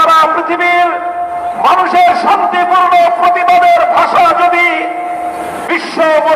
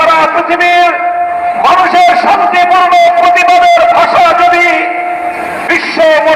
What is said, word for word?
সারা পৃথিবীর মানুষের শান্তিপূর্ণ প্রতিবাদের ভাষা যদি বিশ্ব